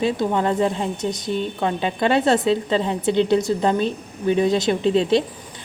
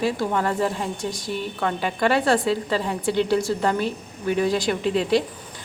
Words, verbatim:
ते तुम्हाला जर ह्यांच्याशी कॉन्टॅक्ट करायचा असेल तर ह्यांचे डिटेलसुद्धा मी व्हिडिओच्या शेवटी देते.